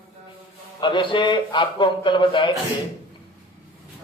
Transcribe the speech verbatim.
अब जैसे आपको हम कल बताए थे